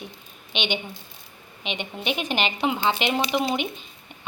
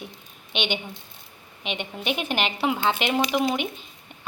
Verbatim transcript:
এই দেখুন এই দেখুন দেখেছেন একদম ভাতের মতো মুড়ি